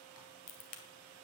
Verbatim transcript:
(no speech)